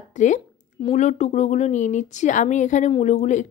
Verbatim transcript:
পাত্রে মূলোর টুকরোগুলো নিয়ে নিচ্ছি। আমি এখানে মূলোগুলো